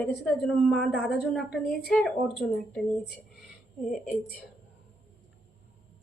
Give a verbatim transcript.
গেছে, তার জন্য মা দাদার জন্য একটা নিয়েছে আর ওর জন্য একটা নিয়েছে। এই যে